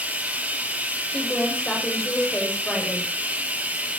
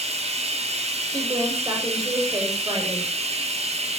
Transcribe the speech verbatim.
He glanced up into her face brightly.